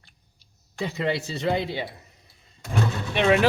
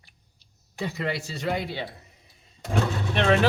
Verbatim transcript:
Decorator's radio. There are no